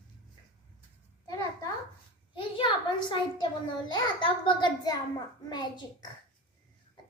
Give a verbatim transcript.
तर आता हे जे आपण साहित्य बनवलंय आता बघत जा मॅजिक.